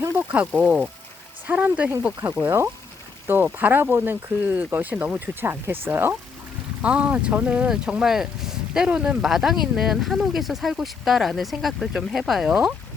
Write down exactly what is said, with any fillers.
행복하고 사람도 행복하고요. 또 바라보는 그것이 너무 좋지 않겠어요? 아, 저는 정말 때로는 마당 있는 한옥에서 살고 싶다라는 생각도 좀 해봐요.